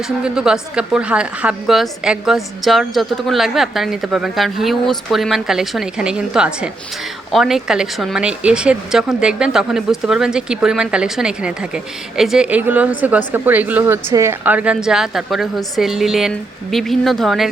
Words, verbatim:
রেশম কিন্তু গজ কাপড় হাফ গজ এক গজ যার যতটুকু লাগবে আপনারা নিতে পারবেন, কারণ হিউজ পরিমাণ কালেকশন এখানে কিন্তু আছে, অনেক কালেকশন। মানে এসে যখন দেখবেন তখনই বুঝতে পারবেন যে কী পরিমাণ কালেকশন এখানে থাকে। এই যে এইগুলো হচ্ছে গজ কাপড়, এইগুলো হচ্ছে অর্গানজা, তারপরে হচ্ছে লিলেন, বিভিন্ন ধরনের